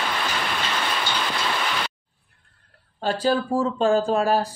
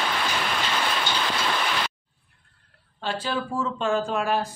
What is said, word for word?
Achalpur Paratwada